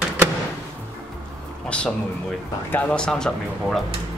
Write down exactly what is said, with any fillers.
我信會唔會？加多三十秒好啦。